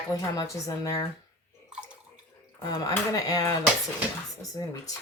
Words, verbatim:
exactly how much is in there. Um, I'm going to add, let's see, this is going to be